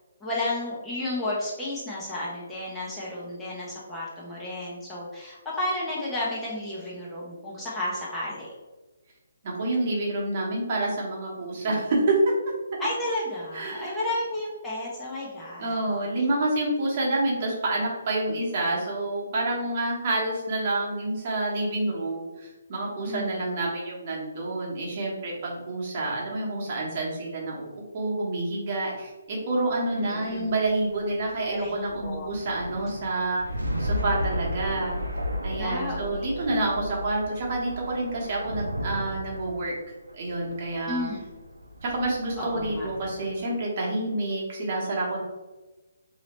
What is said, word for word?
Walang yung workspace nasa ano din, nasa room din, nasa kwarto mo rin. So, papaano nagagamit ang living room kung saka-sakali? Naku, yung living room namin para sa mga pusa. Ay talaga? Ay marami kayong pets, oh my God. Oo, lima kasi yung pusa namin ta's paanak pa yung isa. So, parang, ah, halos na lang yung sa living room, mga pusa na lang Mhm. namin yung nandun. Eh, siyempre 'pag pusa, alam mo yung kung saan-saan sila nauupo, humihiga, eh, puro ano na, yung Mm. balahibo nila kaya ayoko ng Balahibo. umupo sa ano, sa sofa talaga. Ayan, Ah, so dito okey. na lang ako sa kwarto tsaka dito ko rin kasi ako nag ah, nagwo-work, ayun kaya Mhm. tsaka mas gusto ko Oo nga. dito kasi siyempre tahimik, sinasara ko